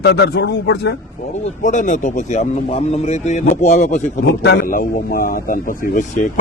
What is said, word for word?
સત્તાધાર છોડવું પડશે, છોડવું જ પડે ને. તો પછી આમ આમ રહે તો એ લોકો આવે પછી ખબર પડે લાવવામાં હતા પછી વચ્ચે